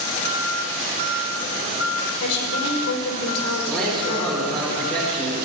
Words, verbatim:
As she came forward from tower to tower, projection